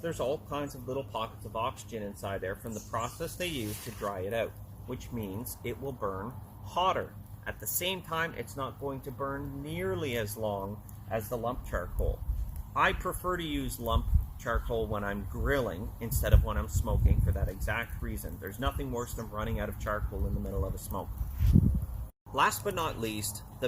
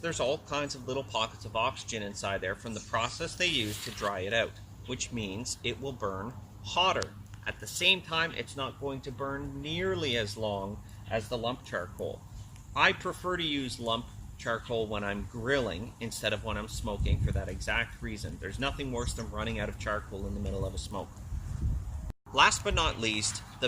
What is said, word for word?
there's all kinds of little pockets of oxygen inside there from the process they use to dry it out, which means it will burn hotter. At the same time, it's not going to burn nearly as long as the lump charcoal. I prefer to use lump charcoal when I'm grilling instead of when I'm smoking for that exact reason. There's nothing worse than running out of charcoal in the middle of a smoke. Last but not least, the